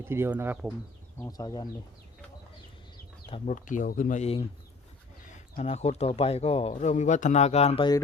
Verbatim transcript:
ทีเดียวนะครับผมน้องสายันเลยทำรถเกี่ยวขึ้นมาเองอนาคตต่อไปก็เริ่มวิวัฒนาการไป